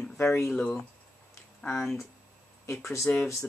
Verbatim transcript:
very low, and it preserves the